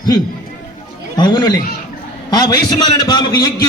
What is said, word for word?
అవునులే, ఆ వయసు మాలని బామకు ఎగ్గి